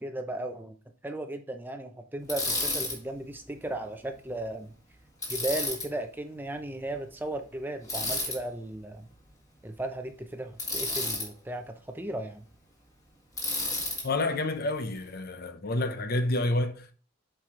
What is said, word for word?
كده بقى، وكانت حلوه جدا يعني. وحطيت بقى في الشاشه اللي في الجنب دي ستيكر على شكل جبال وكده، اكن يعني هي بتصور جبال. وعملت بقى ال- الفتحه دي بتتفتح وبتتقفل وبتاع، كانت خطيره يعني. اه لا جامد قوي. آه، بقول لك الحاجات دي اي واي